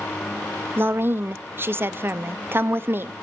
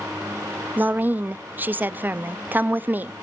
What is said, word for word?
Laureen, she said firmly, come with me.